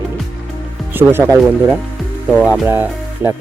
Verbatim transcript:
শুভ সকাল বন্ধুরা। তো আমরা